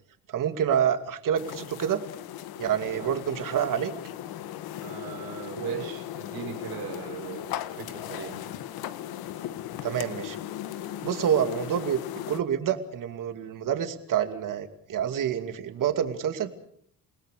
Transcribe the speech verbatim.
فممكن احكي لك قصته كده يعني برضه مش هحرقها عليك. آه ماشي اديني كده فكره. تمام ماشي. بص هو الموضوع بي... كله بيبدأ ان الم- المدرس بتاع ال... يعني قصدي ان في البطل المسلسل